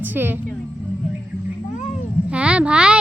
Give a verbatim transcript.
হ্যাঁ ভাই